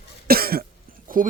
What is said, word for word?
খুবই